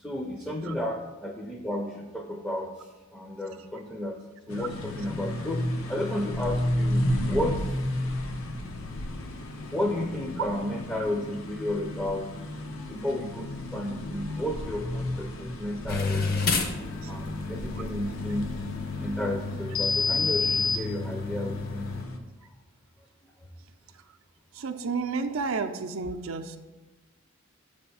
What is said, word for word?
So it's something that I believe that we should talk about, and um, something that is worth talking about. So I just want to ask you, what what do you think uh, mental health is really all about? Before we go deeper into it, what's your concept of mental health and everything in between mental health is all about? So can you just share your idea with me? So to me, mental health isn't just